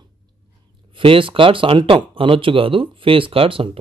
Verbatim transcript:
Face cards అంటాం, అనొచ్చు కాదు, ఫేస్ కార్డ్స్ అంటాం.